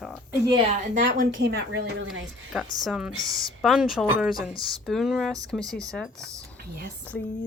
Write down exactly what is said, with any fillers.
Yeah, and that one came out really, really nice. Got some sponge holders and spoon rests. Can we see sets? Yes. Please.